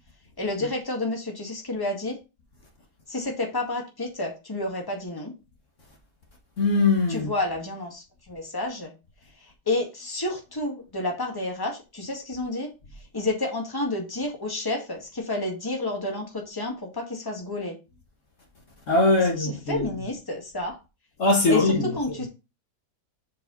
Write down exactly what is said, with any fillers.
Et le directeur de monsieur, tu sais ce qu'il lui a dit? Si c'était pas Brad Pitt, tu lui aurais pas dit non. Mm. Tu vois la violence du message. Et surtout, de la part des R H, tu sais ce qu'ils ont dit? Ils étaient en train de dire au chef ce qu'il fallait dire lors de l'entretien pour pas qu'il se fasse gauler. Ah ouais. C'est féministe, ça. Ah, c'est horrible. Et surtout quand tu...